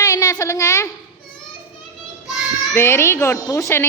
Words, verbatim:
என்ன சொல்லுங்க? Very good. பூசணி